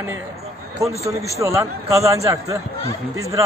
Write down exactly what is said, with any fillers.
Yani kondisyonu güçlü olan kazanacaktı. Hı hı. Biz biraz